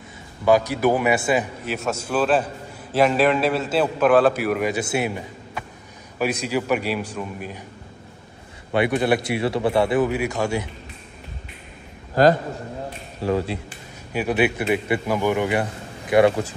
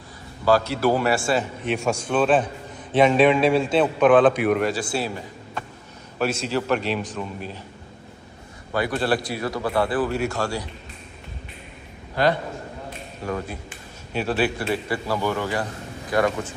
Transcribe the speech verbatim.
बाकी दो मैस है, ये फर्स्ट फ्लोर है, ये अंडे वंडे मिलते हैं, ऊपर वाला प्योर वेज है, सेम है, और इसी के ऊपर गेम्स रूम भी है। भाई कुछ अलग चीज़ हो तो बता दे, वो भी दिखा दे। है लो जी, ये तो देखते देखते इतना बोर हो गया, कह रहा कुछ